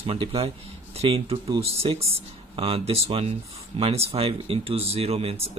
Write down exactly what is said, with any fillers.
multiply three into two, six. Uh, this one minus five into zero means